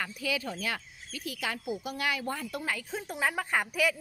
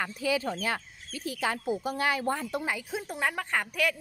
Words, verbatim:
มเทศเหรอเนี่ยวิธีการปลูกก็ง่ายหว่านตรงไหนขึ้นตรงนั้นมะขามเทศ